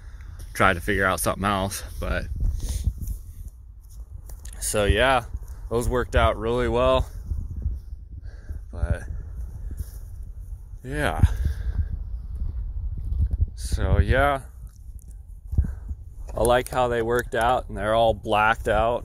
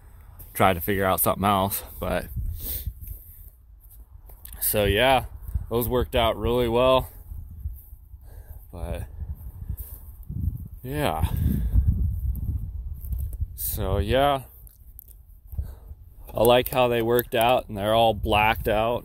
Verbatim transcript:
try to figure out something else. But so yeah, those worked out really well. But yeah, so yeah, I like how they worked out, and they're all blacked out.